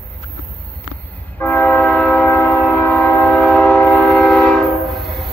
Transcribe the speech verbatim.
(no speech)